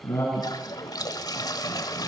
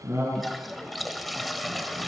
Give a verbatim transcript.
Now